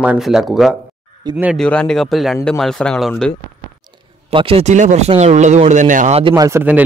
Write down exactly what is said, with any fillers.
മനസ്സിലാക്കുക. ഇന്ന് ഡ്യൂറാൻഡ് കപ്പിൽ രണ്ട് മത്സരങ്ങളുണ്ട്. പക്ഷേ ചില പ്രശ്നങ്ങൾ ഉള്ളതുകൊണ്ട് തന്നെ ആദ്യ മത്സരത്തിൻ്റെ